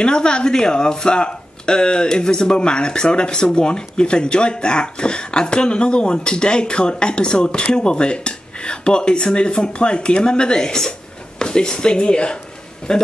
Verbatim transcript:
You know that video of that uh, Invisible Man episode, episode one? You've enjoyed that. I've done another one today called episode two of it, but it's in a different place. Do you remember this? This thing here?